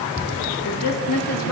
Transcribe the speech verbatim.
This Missus